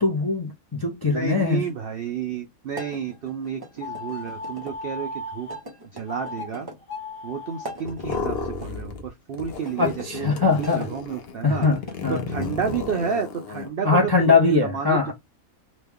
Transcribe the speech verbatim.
तो वो जो नहीं किरणें हैं। नहीं भाई, नहीं, तुम एक चीज भूल रहे हो। तुम जो कह रहे हो कि धूप जला देगा, वो तुम स्किन के हिसाब से बोल रहे हो, पर फूल के लिए जैसे अच्छा। ठंडी जगहों में उगता है ना, तो हाँ ठंडा भी तो है, तो ठंडा को हाँ, तो तुम ठंडा भी है, मान लो तो हाँ।